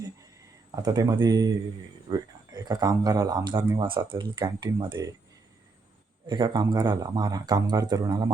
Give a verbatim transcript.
आता त्यामध्ये एका कामगाराला आमदार निवासातील कॅन्टीनमध्ये एका कामगाराला मारा कामगार तरुणाला